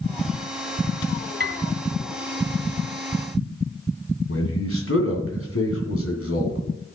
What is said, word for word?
When he stood up, his face was exalted.